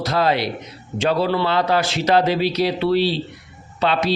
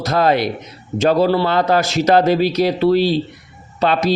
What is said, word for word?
কোথায় জগন্মাতা সীতা দেবীকে তুই পাপী